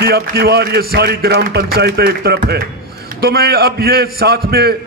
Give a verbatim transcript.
कि अब की बार ये सारी ग्राम पंचायतें एक तरफ है। तो मैं अब ये साथ में